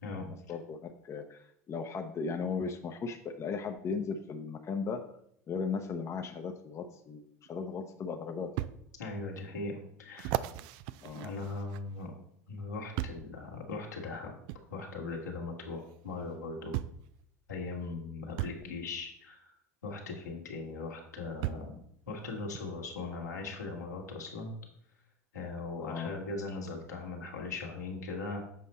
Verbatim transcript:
اه. مواصلات، وهناك لو حد يعني هو ما بيسمحوش ب- لاي حد ينزل في المكان ده غير الناس اللي معاها شهادات في الغطس. وشهادات الغطس تبقى درجات يعني. ايوه دي حقيقة. اه. انا انا رحت ال... رحت دهب، رحت قبل كده مطروح مرة برضو، ايام قبل الجيش. رحت فين تاني؟ رحت رحت الأقصر وأسوان. أنا عايش في الإمارات أصلا. آه، وآخر اه. أجازة نزلتها من حوالي شهرين كده.